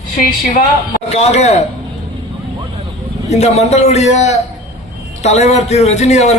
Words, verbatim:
ஸ்ரீ சிவா இந்த மண்டலுடைய தலைவர் திரு ரஜினி அவர்